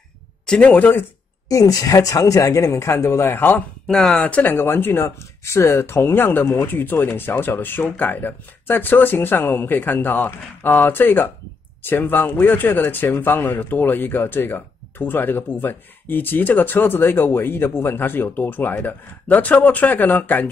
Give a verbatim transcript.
今天我就硬起来藏起来给你们看，对不对？好，那这两个玩具呢是同样的模具做一点小小的修改的。在车型上呢，我们可以看到啊啊、呃、这个前方 Wheeljack 的前方呢就多了一个这个凸出来这个部分，以及这个车子的一个尾翼的部分它是有多出来的。The Turbo Track 呢感